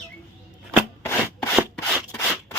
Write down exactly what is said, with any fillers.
(no speech)